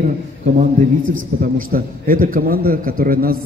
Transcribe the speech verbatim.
команды Витязь, потому что это команда, которая нас